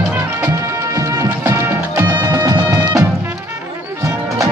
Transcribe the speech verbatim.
(no speech)